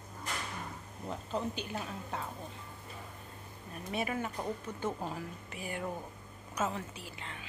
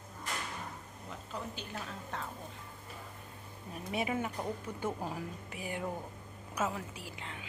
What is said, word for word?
Kaunti lang ang tao. Meron nakaupo doon pero kaunti lang.